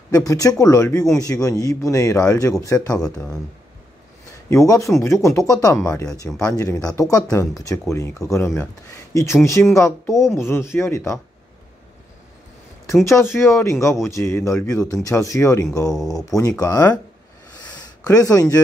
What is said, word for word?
근데 부채꼴 넓이 공식은 이분의 일 R제곱 세타거든. 이 값은 무조건 똑같단 말이야. 지금 반지름이 다 똑같은 부채꼴이니까. 그러면 이 중심각도 무슨 수열이다? 등차 수열인가 보지. 넓이도 등차 수열인 거 보니까. 그래서 이제